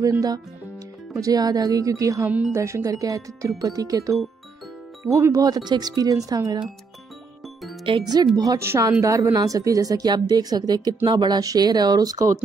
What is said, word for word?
वृंदा मुझे याद आ गई, क्योंकि हम दर्शन करके आए थे तिरुपति के, तो वो भी बहुत अच्छा एक्सपीरियंस था मेरा। एग्जिट बहुत शानदार बना सकती है, जैसा कि आप देख सकते हैं कितना बड़ा शेर है और उसका